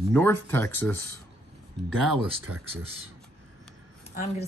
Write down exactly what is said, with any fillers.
North Texas, Dallas, Texas. I'm gonna